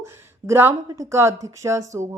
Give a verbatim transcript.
ಗ್ರಾಮ ಘಟಕ ಅಧ್ಯಕ್ಷ ಸೋಮ